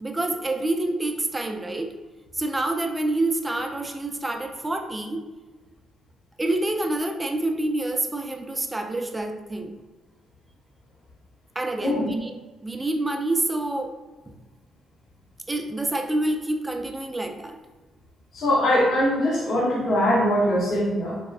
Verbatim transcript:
because everything takes time, right? So now that when he'll start or she'll start at forty, it'll take another ten fifteen years for him to establish that thing. And again, we need we need money, so it, the cycle will keep continuing like that. So I, I just wanted to add what you're saying here.